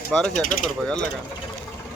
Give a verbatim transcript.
बाराशे एकाहत्तर रुपये घालला का?